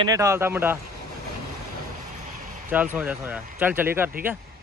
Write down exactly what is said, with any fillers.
ਇਹਨੇ ਠਾਲਦਾ ਮੁੰਡਾ। ਚੱਲ ਸੋ ਜਾ ਸੋ ਜਾ, ਚੱਲ ਚਲੀ ਘਰ ਠੀਕ ਹੈ।